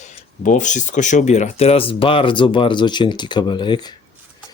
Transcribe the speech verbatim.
bo wszystko się obiera. Teraz bardzo, bardzo cienki kabelek.